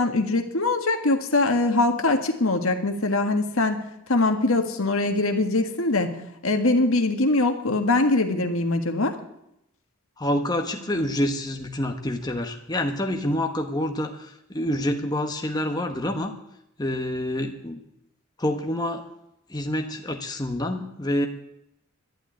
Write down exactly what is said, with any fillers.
ücretli mi olacak yoksa e, halka açık mı olacak? Mesela hani sen tamam pilotsun, oraya girebileceksin de e, benim bir ilgim yok. E, Ben girebilir miyim acaba? Halka açık ve ücretsiz bütün aktiviteler. Yani tabii ki muhakkak orada e, ücretli bazı şeyler vardır ama e, topluma hizmet açısından ve